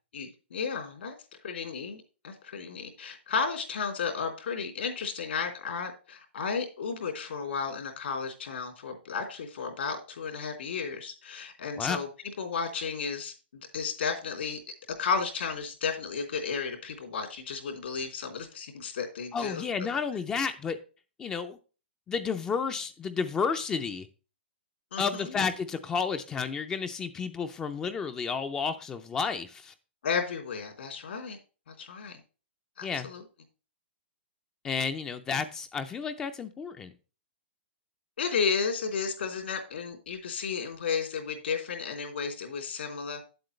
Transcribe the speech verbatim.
You yeah, that's pretty neat. That's pretty neat. College towns are, are pretty interesting. I I I Ubered for a while in a college town for actually for about two and a half years. And Wow. so people watching is is definitely a college town is definitely a good area to people watch. You just wouldn't believe some of the things that they Oh, do. yeah, So, not only that, but, you know, the diverse the diversity of the hmm fact it's a college town. You're gonna see people from literally all walks of life. Everywhere. That's right. That's right. Yeah, Absolutely. and, you know, that's I feel like that's important. It is, it is, 'cause in that and you can see it in ways that we're different and in ways that we're similar.